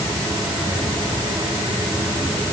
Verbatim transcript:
(no speech)